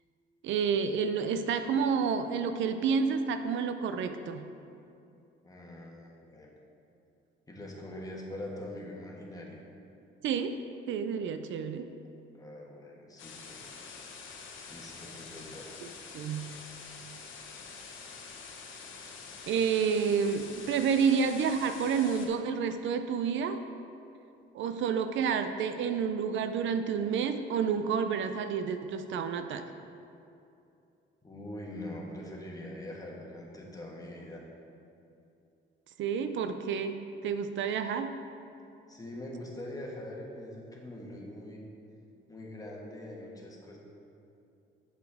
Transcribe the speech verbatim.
Eh, él está como en lo que él piensa, está como en lo correcto. Mm, ok. ¿Y lo escogerías para tu amigo imaginario? Sí, sí, sería chévere. Ah, bueno, sí, pues listo, te toca. Sí. Eh, ¿preferirías viajar por el mundo el resto de tu vida o solo quedarte en un lugar durante un mes o nunca volver a salir de tu estado natal? Uy, no, preferiría viajar durante toda mi vida. Sí, ¿por qué? ¿Te gusta viajar? Sí, me gusta viajar y pienso que el mundo es muy, muy grande y hay muchas cosas